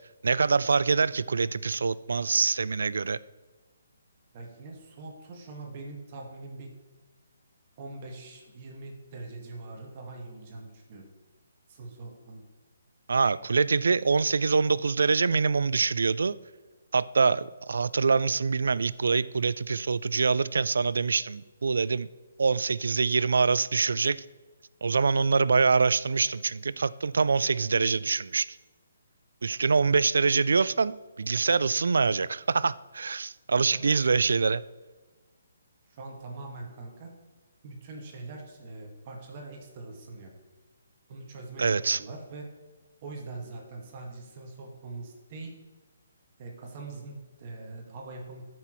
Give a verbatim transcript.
Ne kadar fark eder ki kule tipi soğutma sistemine göre? Ya yine soğutur ama benim tahminim bir on beş yirmi derece civarı daha iyi olacağını düşünüyorum. Sıvı soğutmanın. Ha, kule tipi on sekiz on dokuz derece minimum düşürüyordu. Hatta hatırlar mısın bilmem, ilk kule, kule tipi soğutucuyu alırken sana demiştim. Bu dedim on sekiz ile yirmi arası düşürecek. O zaman onları bayağı araştırmıştım çünkü. Taktım, tam on sekiz derece düşürmüştüm. Üstüne on beş derece diyorsan bilgisayar ısınmayacak. Alışık değiliz böyle şeylere. Şu an tamamen kanka bütün şeyler, e, parçalar ekstra ısınıyor. Bunu çözmeye evet. çalışıyorlar ve o yüzden zaten sadece sıvı soğutmamız değil, e, kasamızın e, hava yapımı